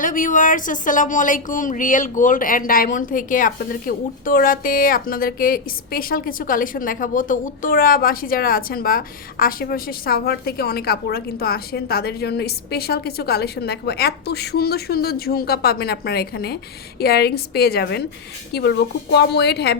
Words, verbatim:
Hello viewers, আসসালামু আলাইকুম। Real gold and diamond থেকে আপনাদেরকে উত্তরাতে আপনাদেরকে স্পেশাল কিছু কালেকশন দেখাবো। তো উত্তরাবাসী যারা আছেন বা আশেপাশে সাভার থেকে অনেক আপুরা কিন্তু আসেন, তাদের জন্য স্পেশাল কিছু কালেকশন দেখাবো। এত সুন্দর সুন্দর ঝুমকা পাবেন আপনারা, এখানে ইয়াররিংস পেয়ে যাবেন। কি বলবো, খুব কম ওয়েট, হ্যাভি